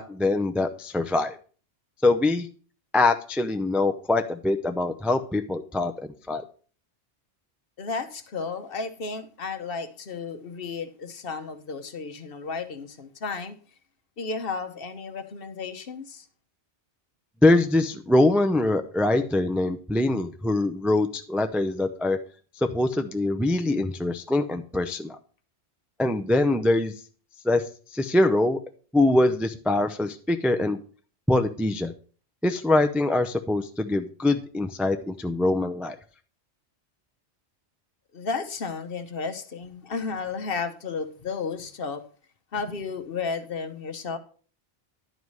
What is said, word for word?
than the survive. So we actually know quite a bit about how people thought and felt. That's cool. I think I'd like to read some of those original writings sometime. Do you have any recommendations? There's this Roman r- writer named Pliny who wrote letters that are supposedly really interesting and personal. And then there's Cis- Cicero, who was this powerful speaker and politician. His writings are supposed to give good insight into Roman life. That sounds interesting. I'll have to look those up. Have you read them yourself?